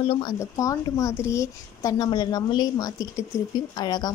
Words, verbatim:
அந்த பாண்ட் மாதிரியே தன் நம்மளை நம்மளே மாற்றிக்கிட்டு திருப்பியும் அழகாக